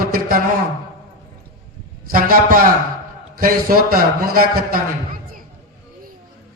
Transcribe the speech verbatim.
ಗೊತ್ತಿರ್ತಾನೋ ಸಂಗಪ್ಪ ಕೈ ಸೋತ ಮುಣಗಾಕತ್ತಾನೆ.